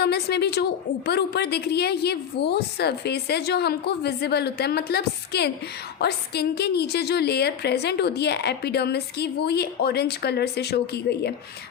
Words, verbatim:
हम इसमें भी जो ऊपर ऊपर दिख रही है ये वो सरफेस है जो हमको विजिबल होता है, मतलब स्किन, और स्किन के नीचे जो लेयर प्रेजेंट होती है एपिडर्मिस की वो ये ऑरेंज कलर से शो की गई है।